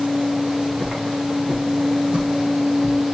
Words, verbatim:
(no speech)